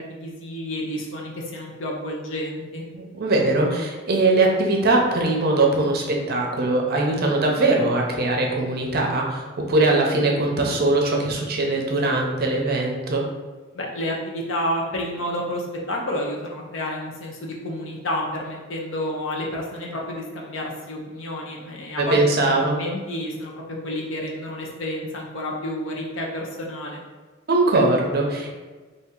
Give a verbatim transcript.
visivi e dei suoni che siano più avvolgenti. Vero? E le attività prima o dopo uno spettacolo aiutano davvero a creare comunità? Oppure alla fine conta solo ciò che succede durante l'evento? Beh, le attività prima o dopo lo spettacolo aiutano a creare un senso di comunità, permettendo alle persone proprio di scambiarsi opinioni e a Come volte questi pensavo. momenti sono proprio quelli che rendono l'esperienza ancora più ricca e personale. Concordo.